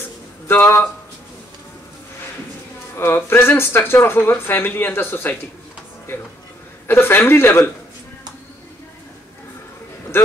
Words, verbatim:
the uh, present structure of our family and the society. You know, at the family level,